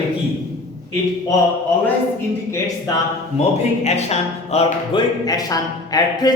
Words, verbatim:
কি? It always indicates the moving action or going action at present.